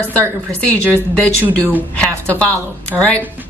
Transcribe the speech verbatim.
certain procedures that you do have to follow. All right,